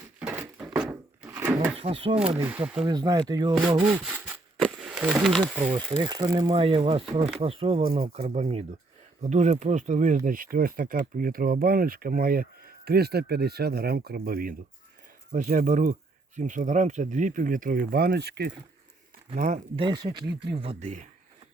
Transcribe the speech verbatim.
розфасований, тобто ви знаєте його вагу, то дуже просто. Якщо немає у вас розфасованого карбаміду, то дуже просто визначити, ось така півлітрова баночка має триста п'ятдесят грам карбаміду. Ось я беру сімсот грам, це дві півлітрові баночки на десять літрів води.